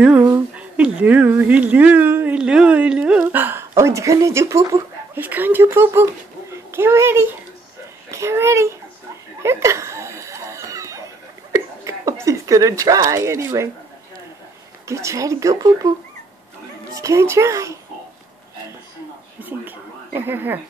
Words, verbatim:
Hello, hello, hello, hello, hello. Oh, it's gonna do poo-poo. It's gonna do poo-poo. Get ready. Get ready. Here it goes. He's gonna try anyway. Get try to go poo-poo. He's gonna try. I think. Here, here, here.